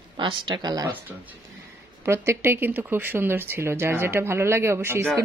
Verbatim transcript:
পাঁচটা কালার, প্রত্যেকটাই কিন্তু খুব সুন্দর ছিল। যার যেটা ভালো লাগে অবশ্যই